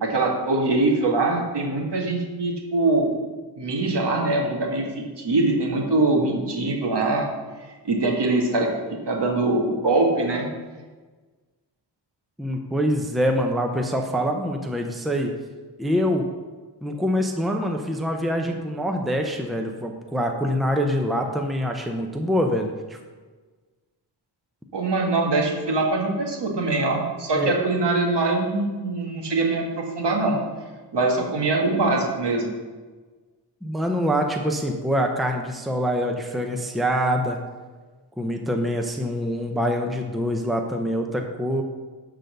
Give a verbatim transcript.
aquela Torre Eiffel lá, tem muita gente que, tipo, mija lá, né? Um lugar meio fedido e tem muito mendigo lá. E tem aqueles caras que tá dando golpe, né? Hum, Pois é, mano, lá o pessoal fala muito, velho, disso aí. Eu, no começo do ano, mano, eu fiz uma viagem pro Nordeste, velho. com A culinária de lá também eu achei muito boa, velho. Tipo, Pô, mas no Nordeste eu fui lá pra João Pessoa também, ó. Só que a é, culinária lá eu não, não cheguei a me aprofundar, não. Lá eu só comia o básico mesmo. mano, lá, tipo assim, pô, a carne de sol lá é diferenciada. Comi também, assim, um, um baião de dois lá também, é outra cor.